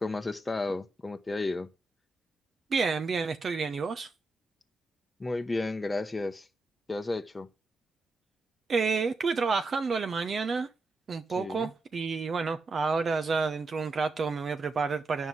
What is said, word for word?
¿Cómo has estado? ¿Cómo te ha ido? Bien, bien, estoy bien. ¿Y vos? Muy bien, gracias. ¿Qué has hecho? Eh, estuve trabajando a la mañana un Sí. poco y bueno, ahora ya dentro de un rato me voy a preparar para